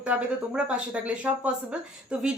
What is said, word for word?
করতে হবে, তো তোমরা পাশে থাকলে সব পসিবল। তো